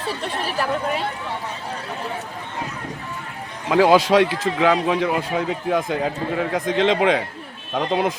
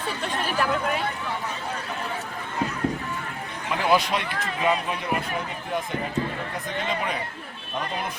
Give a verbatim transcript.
মানে অসহায় কিছু গ্রামগঞ্জের অসহায় ব্যক্তি আছে, অ্যাডভোকেটের কাছে গেলে পরে তারা তো মনে